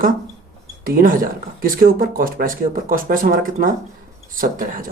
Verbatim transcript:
का तीन हजार का, किसके ऊपर, कॉस्ट प्राइस के ऊपर। कॉस्ट प्राइस हमारा कितना, सत्तर हजार।